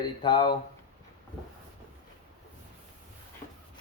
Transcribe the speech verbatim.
ready થાવ.